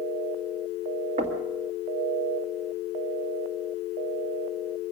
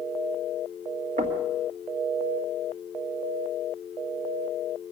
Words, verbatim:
(no speech)